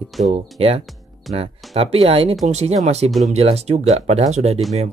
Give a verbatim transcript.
itu ya. Nah, tapi ya ini fungsinya masih belum jelas juga, padahal sudah di